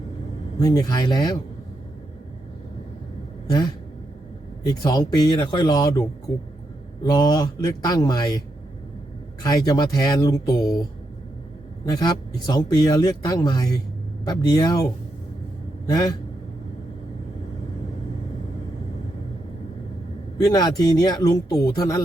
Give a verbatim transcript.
ไม่มีใครแล้วนะอีกสองปีนะค่อยรอดูรอเลือกตั้งใหม่ใครจะมาแทนลุงตู่นะครับอีกสองปีเลือกตั้งใหม่แป๊บเดียวนะวินาทีนี้ลุงตู่เท่านั้น